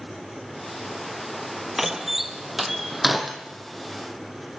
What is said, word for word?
(no speech)